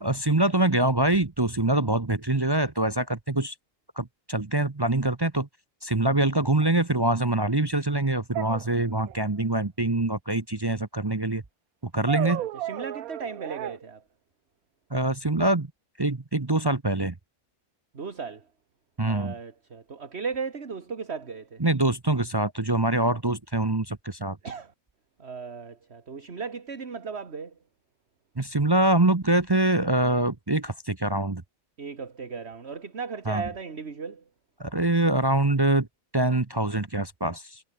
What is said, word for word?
अ, शिमला तो मैं गया हूँ भाई। तो शिमला तो बहुत बेहतरीन जगह है। तो ऐसा करते हैं कुछ, कब चलते हैं, प्लानिंग करते हैं तो शिमला भी हल्का घूम लेंगे, फिर वहां से मनाली भी चल चलेंगे, और फिर वहां से वहाँ कैंपिंग वैम्पिंग और कई चीजें हैं सब करने के लिए, वो कर लेंगे। अच्छा, शिमला कितने टाइम पहले गए थे आप? अ, शिमला एक एक दो साल पहले। दो साल? हम्म। अच्छा, तो अकेले गए थे कि दोस्तों के साथ गए थे? नहीं, दोस्तों के साथ, तो जो हमारे और दोस्त हैं उन सबके साथ। अच्छा, तो शिमला कितने दिन मतलब आप गए? शिमला हम लोग गए थे अ, एक हफ्ते के अराउंड। एक हफ्ते का राउंड। और कितना खर्चा हाँ। आया था इंडिविजुअल? अरे अराउंड टेन थाउजेंड के आसपास।